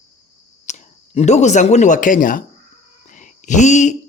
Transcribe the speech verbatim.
Ndugu zanguni wa Kenya, hii